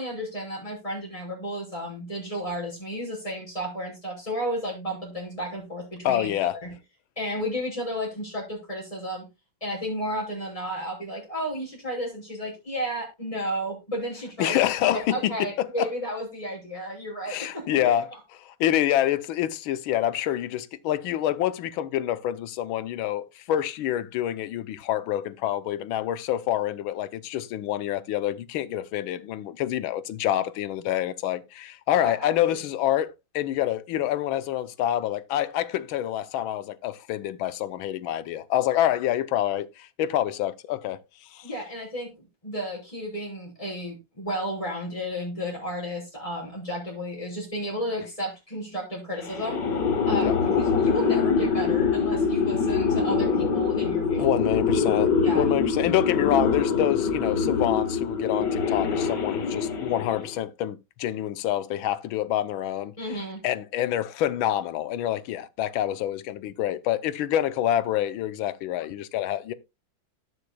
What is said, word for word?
I understand that. My friend and I, we're both um digital artists, and we use the same software and stuff, so we're always like bumping things back and forth between Oh each yeah. other. And we give each other like constructive criticism. And I think more often than not, I'll be like, "Oh, you should try this," and she's like, "Yeah, no," but then she tries it. I'm like, "Okay, maybe that was the idea. You're right." Yeah. It is, yeah, it's it's just yeah, and I'm sure you just get like you like once you become good enough friends with someone, you know, first year doing it, you would be heartbroken probably, but now we're so far into it, like it's just in one ear at the other. You can't get offended when because you know it's a job at the end of the day, and it's like, all right, I know this is art, and you gotta, you know, everyone has their own style, but like I I couldn't tell you the last time I was like offended by someone hating my idea. I was like, all right, yeah, you're probably right. It probably sucked. Okay. Yeah, and I think the key to being a well-rounded and good artist, um, objectively, is just being able to accept constructive criticism. Um, because you will never get better unless you listen to other people in your field. One million percent. Yeah. One million percent. And don't get me wrong, there's those, you know, savants who will get on TikTok as someone who's just one hundred percent them genuine selves. They have to do it by their own. Mm-hmm. And and they're phenomenal. And you're like, yeah, that guy was always going to be great. But if you're going to collaborate, you're exactly right. You just got to have. You,